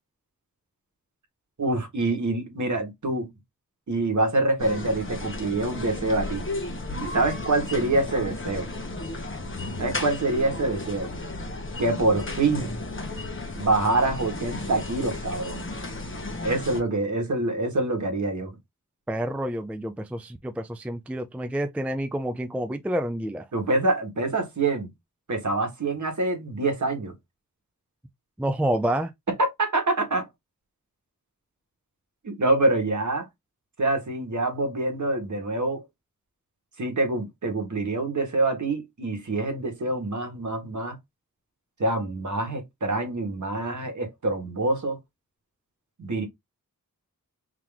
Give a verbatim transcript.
Uf, y, y mira, tú, y va a ser referente a ti, te cumpliría un deseo a ti. ¿Y sabes cuál sería ese deseo? ¿Sabes cuál sería ese deseo? Que por fin bajaras ochenta kilos, cabrón. Eso es lo que, eso es, eso es lo que haría yo. Perro, yo, pe- yo peso, yo peso cien kilos. Tú me quieres tener a mí como quien, como Peter la anguila. Tú pesas, pesas cien, pesaba cien hace diez años. No jodas. No, pero ya, o sea, sí, ya volviendo de nuevo, sí te, cum- te cumpliría un deseo a ti y si es el deseo más, más, más, o sea, más extraño y más estromboso, di-